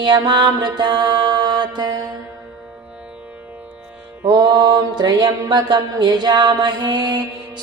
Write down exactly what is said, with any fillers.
यमामृतात्। ॐ त्र्यम्बकं यजामहे